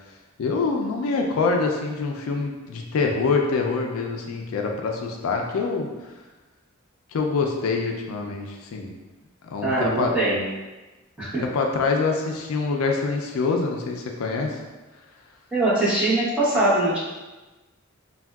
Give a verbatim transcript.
Eu não me recordo assim de um filme de terror, terror mesmo assim, que era pra assustar, que eu que eu gostei ultimamente, sim. Há um Ah, tempo, não a- tem. um tempo atrás eu assisti Um Lugar Silencioso, não sei se você conhece. Eu assisti mês passado,